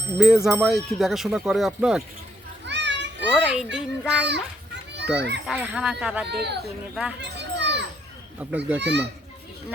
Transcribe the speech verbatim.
মেয়ে জামাই কি দেখাশোনা করে আপনার? ওর এই দিন যায় না তাই তাই আমাকে আবার দেখতে নেবা, আপনাকে দেখেন না?